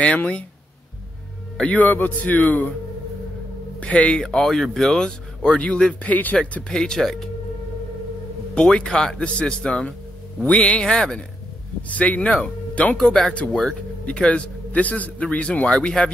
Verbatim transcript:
Family, are you able to pay all your bills, or do you live paycheck to paycheck? Boycott the system. We ain't having it. Say no. Don't go back to work, because this is the reason why we have